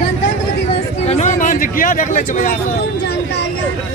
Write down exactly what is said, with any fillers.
गणतंत्र दिवस की जानकारियाँ